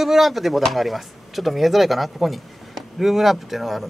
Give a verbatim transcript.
ルームランプというボタンがあります。ちょっと見えづらいかな。ここにルームランプっていうのがある。